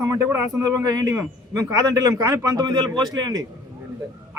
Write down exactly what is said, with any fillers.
అంటే కూడా ఆ సందర్భంగా ఏంటి మేము మేము కాదంటే కానీ పంతొమ్మిది వేల పోస్టులు వేయండి.